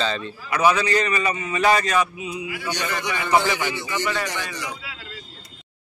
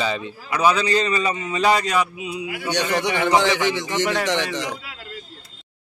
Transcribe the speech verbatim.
है अभी अडवाजन ये मिला मिला कि आप कपड़े पहन लो।